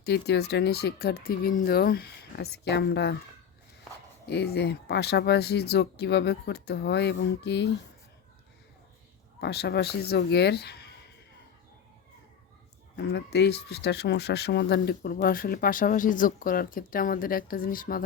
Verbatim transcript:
তৃতীয় শ্রেণীর শিক্ষার্থীবৃন্দ, আজকে আমরা এই যে পাশাপাশি যোগ কিভাবে করতে হয় এবং কি পাশাপাশি যোগের আমরা তেইশ পৃষ্ঠার সমস্যার সমাধানটি করব। আসলে পাশাপাশি যোগ করার ক্ষেত্রে আমাদের একটা জিনিস মাথা